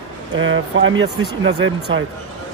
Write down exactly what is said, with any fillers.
Äh, vor allem jetzt nicht in derselben Zeit.